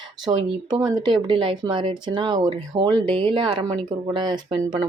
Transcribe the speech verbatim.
so இப்போ வந்துட்டு எப்படி லைஃப் மாறிடுச்சுன்னா, ஒரு ஹோல் டேயில் அரை மணிக்கூர் கூட ஸ்பெண்ட் பண்ண